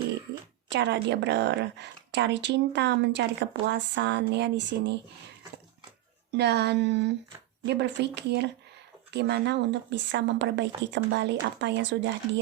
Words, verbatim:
cara dia bercari cinta, mencari kepuasan ya di sini. Dan dia berpikir gimana untuk bisa memperbaiki kembali apa yang sudah dia